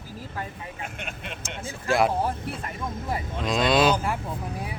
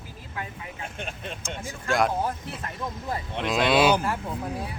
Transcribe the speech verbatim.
ปีนี้ไปไทยกันอันนี้ข้าวขอที่ใส่ร่มด้วยครับผมอันนี้